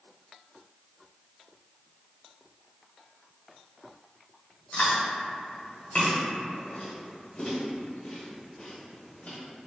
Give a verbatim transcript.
(no speech)